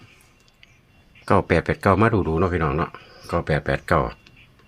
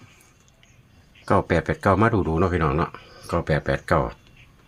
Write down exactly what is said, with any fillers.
เก้าแปดแปดเก้ามาดูดูเนาะพี่น้องเนาะเก้าแปดแปดเก้า